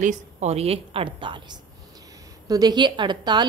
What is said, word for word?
और ये अड़तालीस। तो देखिए अड़तालीस